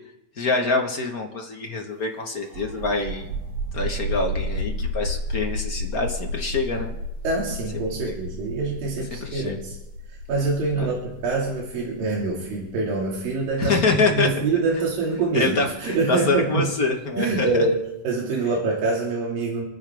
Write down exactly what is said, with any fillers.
já já vocês vão conseguir resolver, com certeza. Vai, vai chegar alguém aí que vai suprir a necessidade. Sempre chega, né? Ah, sim, sempre. Com certeza. E a gente tem sempre, sempre chega. Mas eu tô indo lá pra casa, meu filho... É, meu filho, perdão, meu filho deve estar meu filho deve estar sonhando comigo. Ele tá, tá sonhando com você. É, mas eu tô indo lá pra casa, meu amigo...